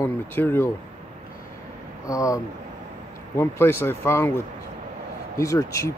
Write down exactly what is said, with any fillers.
material. Um, one place I found with these are cheap